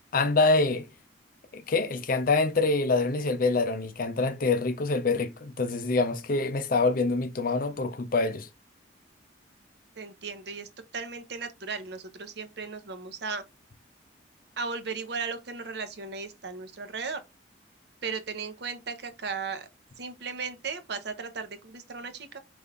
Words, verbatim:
anda de, ¿qué? El que anda entre ladrones se vuelve ladrón, el que anda entre ricos se vuelve rico. Entonces, digamos que me estaba volviendo mitómano por culpa de ellos. Te entiendo y es totalmente natural. Nosotros siempre nos vamos a, a volver igual a lo que nos relaciona y está a nuestro alrededor. Pero ten en cuenta que acá simplemente vas a tratar de conquistar a una chica